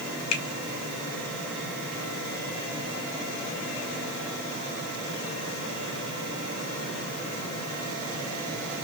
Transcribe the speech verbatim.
(no speech)